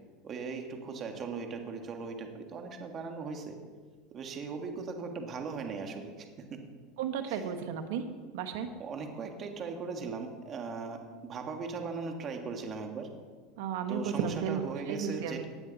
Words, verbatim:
ওই একটু খোঁচায়, চলো এটা করি, চলো ওইটা করি, তো অনেক সময় বানানো হয়েছে, তবে সেই অভিজ্ঞতা খুব একটা ভালো হয় নাই আসলে। কোনটা ট্রাই করেছিলেন আপনি বাসায়? অনেক কয়েকটাই ট্রাই করেছিলাম। ভাপা পিঠা বানানোর ট্রাই করেছিলাম একবার, তো সমস্যাটা হয়ে গেছে যে